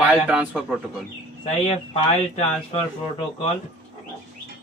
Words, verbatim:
file transfer protocol सही है, file transfer protocol